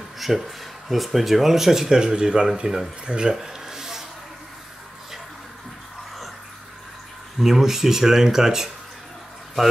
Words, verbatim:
się rozpędziłem, ale trzeci też będzie walentinowy. Także nie musicie się lękać.